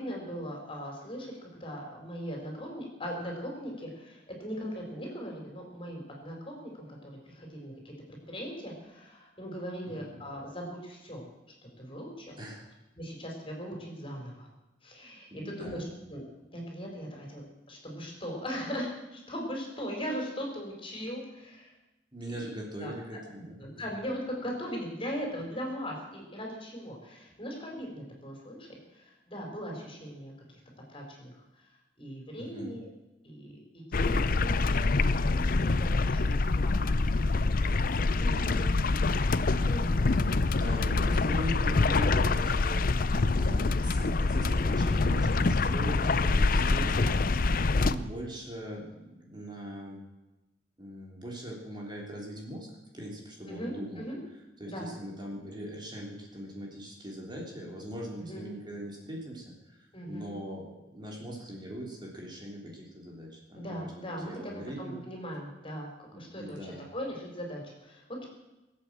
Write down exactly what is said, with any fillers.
Меня было, а, слышать, когда мои одногруппни одногруппники, это не конкретно мне говорили, но моим одногруппникам, которые приходили на какие-то предприятия, им говорили: Мгм. "А, забудь всё, что ты выучил, мы сейчас тебя будем учить заново". И ты думаешь: Да. "М, пять лет я тратил, чтобы что? Чтобы что? Я же что-то учил". Меня же И да, готовили к этому. да, да, меня вроде как готовили для этого, для вас. И и ради чего? Немножко обидно это было слышать. Да, было ощущение каких-то потраченных и Мгм. времени, и и денег, Здесь, конечно, получается, что технология, она больше на м, больше помогает развить мозг, в принципе, чтобы он Мгм, думал. мгм. То есть, Да. если мы там ре решаем какие-то математические задачи, возможно, мы с ними Мгм. никогда не встретимся, Мгм. но наш мозг тренируется к решению каких-то задач. Там Да, неважно, да, мы какие хотя бы потом алгоритмы. понимаем, да, как что это вообще М-да. такое- решить задачу. Окей.